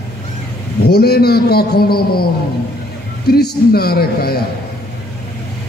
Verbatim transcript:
ভোলে না কখনো মন তৃষ্ণার কায়া।